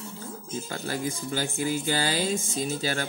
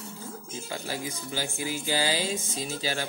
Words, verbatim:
lipat lagi sebelah kiri guys. Ini cara